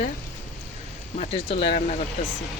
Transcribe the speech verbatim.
মাটির চুলায় রান্না করতেছি।